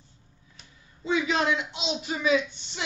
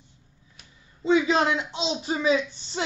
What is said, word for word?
We've got an ultimate